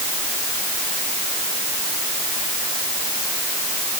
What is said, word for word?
(no speech)